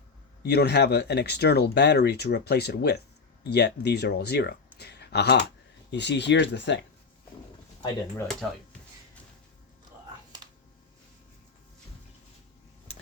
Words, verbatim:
you don't have a, an external battery to replace it with, yet these are all zero. Aha. You see, here's the thing. I didn't really tell you.